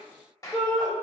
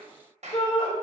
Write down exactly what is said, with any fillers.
(no speech)